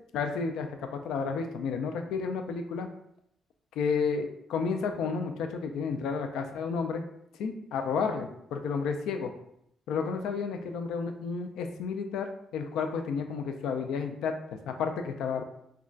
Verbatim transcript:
A ver si hasta capaz te la habrás visto. Mire, No Respires es una película que comienza con unos muchachos que quieren entrar a la casa de un hombre, ¿sí? A robarle, porque el hombre es ciego. Pero lo que no sabían es que el hombre era un, un ex militar, el cual pues tenía como que su habilidad intacta, aparte que estaba